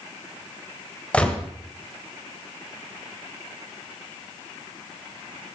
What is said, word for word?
(no speech)